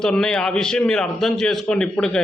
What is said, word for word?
ఆ విషయం మీరు అర్థం చేసుకోండి ఇప్పటికైనా.